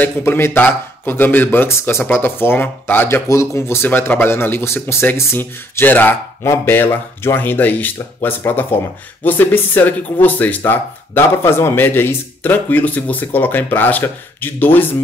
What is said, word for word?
complementar com a Gamerbucks, com essa plataforma, tá? De acordo com você vai trabalhando ali, você consegue sim gerar uma bela de uma renda extra com essa plataforma. Vou ser bem sincero aqui com vocês, tá? Dá para fazer uma média aí tranquilo se você colocar em prática de dois